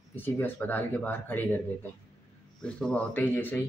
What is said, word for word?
किसी भी अस्पताल के बाहर खड़ी कर देते हैं। फिर सुबह होते ही जैसे ही